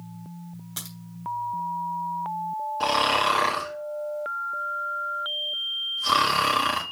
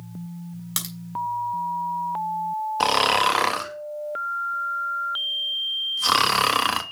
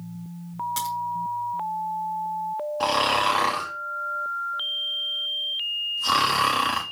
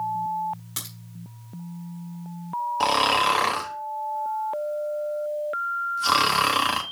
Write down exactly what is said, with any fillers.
(no speech)